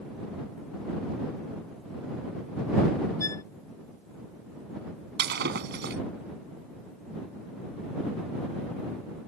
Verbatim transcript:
(no speech)